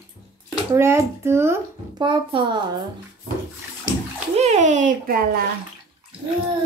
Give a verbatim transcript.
red to purple. Yay, Bella.